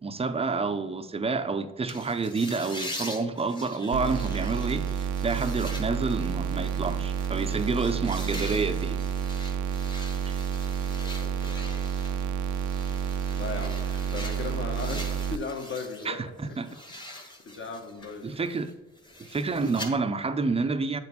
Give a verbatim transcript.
مسابقة أو سباق أو يكتشفوا حاجة جديدة أو يوصلوا عمق أكبر، الله أعلم هم بيعملوا إيه، تلاقي حد يروح نازل ما ما يطلعش، فبيسجلوا اسمه على الجدارية دي. لا يا عم، ده انا كده ما مش عامل دايفنج بقى، مش عامل دايفنج. الفكرة الفكرة إن هما لما حد مننا بيجي